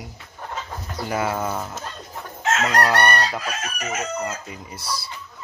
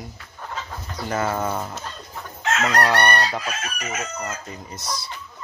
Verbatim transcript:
na mga dapat ituro natin is